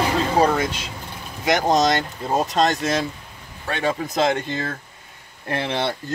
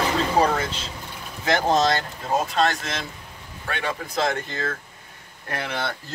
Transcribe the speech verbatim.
three quarter inch vent line that all ties in right up inside of here. And uh,